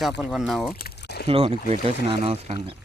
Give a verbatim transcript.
చేపలు కొన్నావు లోనికి పెట్టవచ్చు నాన్న అవసరంగా.